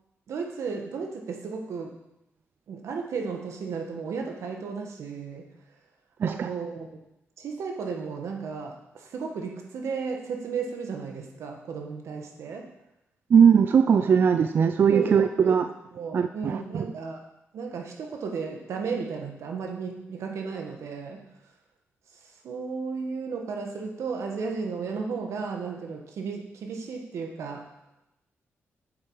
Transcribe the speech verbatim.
ドイツドイツってすごくある程度の年になるともう親と対等だし、あ確かに。と小さい子でもなんかすごく理屈で説明するじゃないですか、子供に対して。うん、そうかもしれないですね。そういう教そうそ育がう。あるもう、うん、なんか、なんか一言でダメみたいなのってあんまり見、見かけないので、そういうのからすると、アジア人の親の方が、なんていうの、厳、厳しいっていうか、